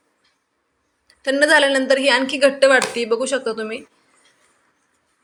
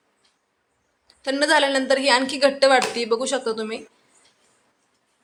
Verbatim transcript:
थंड झाल्यानंतर ही आणखी घट्ट वाटते, बघू शकता तुम्ही.